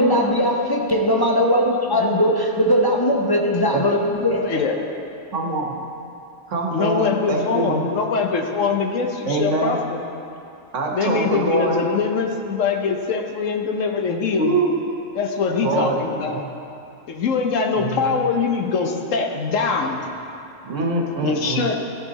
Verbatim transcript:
not be afflicted no matter what you try to do, because that movement is not going to win. Yeah. Come on. Come no on. Weapon formed, no weapon formed against you shall prosper. They need to get a deliverance, somebody get set free and delivered and healed. That's what he's oh. talking about. If you ain't got no power, you need to go step down mm-hmm. and shut